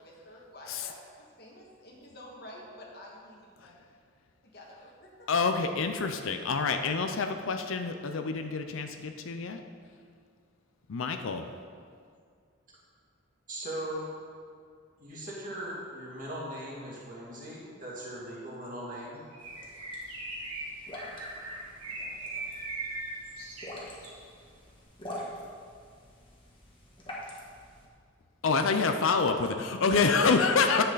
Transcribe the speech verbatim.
with her. Well, famous in his own right, but I don't think we went together. Okay, interesting. All right. Anyone else have a question that we didn't get a chance to get to yet? Michael. So you said your your middle name is Whimsy. That's your legal middle name. Oh, I thought you had a follow-up with it. Okay.